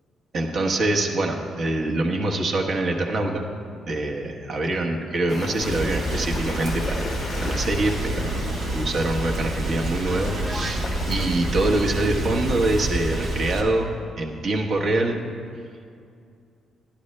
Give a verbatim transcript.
Entonces, bueno, el- lo mismo se usó acá en el Eternauta. Eh, abrieron, creo, no sé si lo abrieron específicamente para, para la serie, pero usaron una acá en Argentina muy nueva. Y todo lo que sale de fondo es eh, recreado en tiempo real